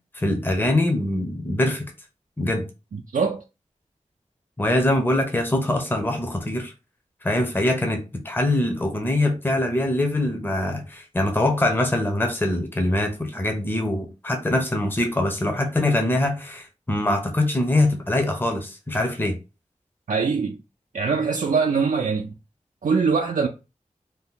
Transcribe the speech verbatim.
في الاغاني بيرفكت بجد. بالظبط. وهي زي ما بقول لك، هي صوتها اصلا لوحده خطير، فاهم؟ فهي كانت بتحل الاغنيه، بتعلى بيها الليفل ما. يعني اتوقع ان مثلا لو نفس الكلمات والحاجات دي وحتى نفس الموسيقى، بس لو حد تاني غناها، ما اعتقدش ان هي هتبقى لايقه خالص، مش عارف ليه. حقيقي. يعني انا بحس والله ان هم يعني كل واحده